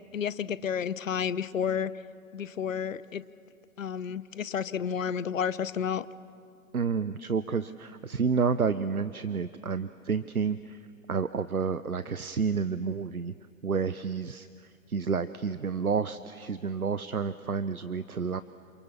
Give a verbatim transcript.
and he has to get there in time before before it um it starts to get warm and the water starts to melt. Mm, sure, because see now that you mention it, I'm thinking of of a like a scene in the movie where he's he's like he's been lost, he's been lost trying to find his way to land.